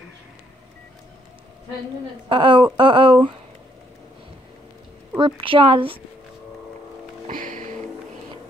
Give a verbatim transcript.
Ten minutes. Uh oh, uh oh. Rip Jaws.